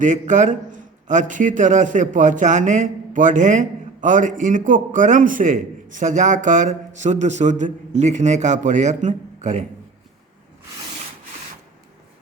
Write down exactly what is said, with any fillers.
देखकर अच्छी तरह से पहचाने, पढ़ें और इनको कर्म से सजाकर शुद्ध शुद्ध लिखने का प्रयत्न करें।